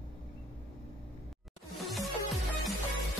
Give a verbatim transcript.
(no speech)